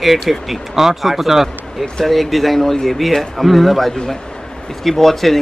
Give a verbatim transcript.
Eight fifty आठ सौ पचास। एक सर एक डिजाइन और ये भी है अम्ब्रेला बाजू में, इसकी बहुत सेलिंग